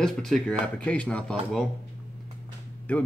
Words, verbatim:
This particular application, I thought, well,